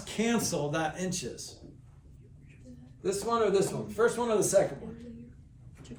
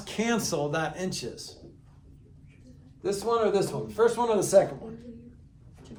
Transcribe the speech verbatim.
cancel that inches. This one or this one? First one or the second one?